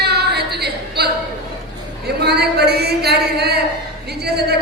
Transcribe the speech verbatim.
तुझे बोल। विमान एक बड़ी गाड़ी है, नीचे से